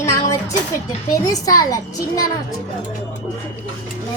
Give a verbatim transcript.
நாங்கள் வச்சு பெருசா இல்லை சின்னனா வச்சுருக்கோம்.